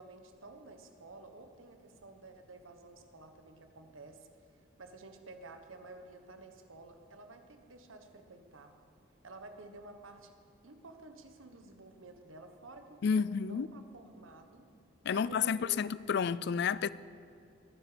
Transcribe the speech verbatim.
realmente estão na escola, ou tem a questão da, da evasão escolar também que acontece, mas se a gente pegar que a maioria está na escola, ela vai ter que deixar de frequentar, ela vai perder uma parte importantíssima do desenvolvimento dela, fora que o uhum. não está formado. É, não está cem por cento pronto, né?